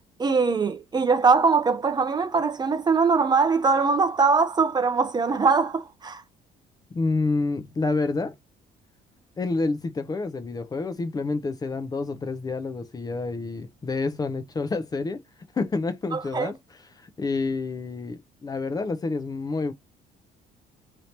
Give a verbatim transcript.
Y, y yo estaba como que, pues a mí me pareció una escena normal y todo el mundo estaba súper emocionado. Mm, la verdad, el, el- si te juegas el videojuego, simplemente se dan dos o tres diálogos y ya, y de eso han hecho la serie, no hay mucho más. Ok. Y la verdad, la serie es muy